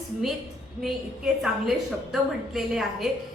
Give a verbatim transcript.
स्मिथने इतके चांगले शब्द म्हटलेले आहेत